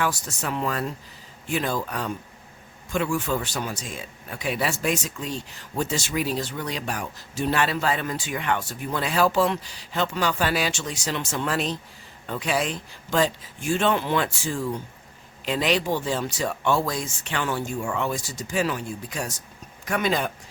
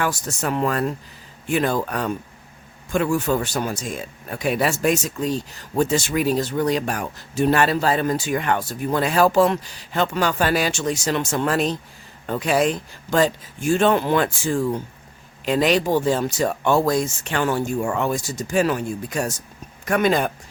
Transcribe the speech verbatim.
house to someone, you know, um, put a roof over someone's head. Okay, that's basically what this reading is really about. Do not invite them into your house. If you want to help them, help them out financially, send them some money, okay? But you don't want to enable them to always count on you or always to depend on you, because coming up,